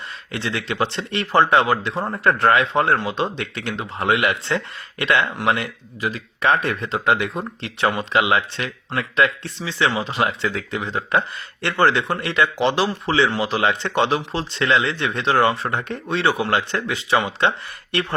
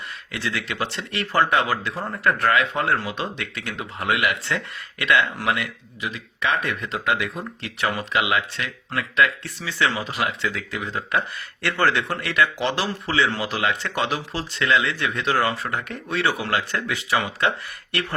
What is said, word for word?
এই যে দেখতে পাচ্ছেন এই ফলটা আবার দেখুন অনেকটা ড্রাই ফলের মতো, দেখতে কিন্তু ভালোই লাগছে। এটা মানে যদি কাটে ভেতরটা দেখুন কি চমৎকার লাগছে, অনেকটা কিসমিসের মতো লাগছে দেখতে ভেতরটা। এরপরে দেখুন এটা কদম ফুলের মতো লাগছে, কদম ফুল ছেলালে যে ভেতরের অংশ থাকে ওই রকম লাগছে, বেশ চমৎকার। এই